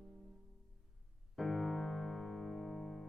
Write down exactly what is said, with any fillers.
(no speech)